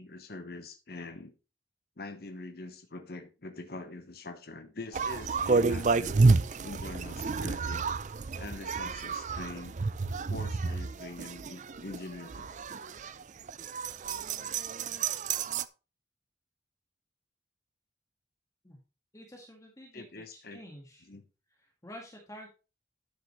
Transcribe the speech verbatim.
reservists in nineteen regions to protect critical infrastructure. This is Recording bikes. internal security and resources trained force monitoring and engineering. It's a It strategic is a exchange. Russia tar-